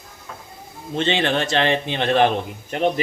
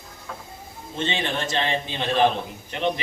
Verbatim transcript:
मुझे नहीं लगा चाय इतनी मज़ेदार होगी। चलो अब